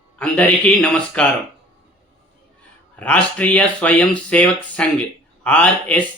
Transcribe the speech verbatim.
అందరికీ నమస్కారం. రాష్ట్రీయ స్వయం సేవక్ సంఘ్ ఆర్ ఎస్